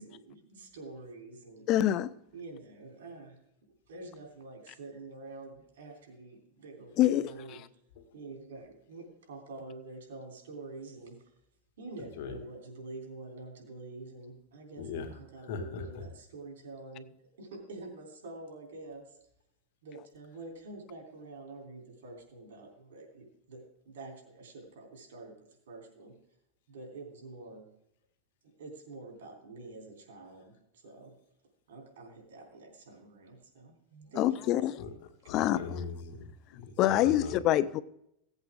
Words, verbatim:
Uh huh. You know, uh, there's nothing like sitting around after you eat big old Yeah. food and you've got Papa over there telling stories and you never right. know what to believe and what not to believe. And I guess yeah. I, I got a little bit of that storytelling in my soul, I guess. But uh, when it comes back around, I'll read the first one about the. Actually, I should have probably started with the first one, but it was more. It's more about me as a child, so I'll, I'll hit that one next time around. So. Okay. Wow. Well, I used to write books.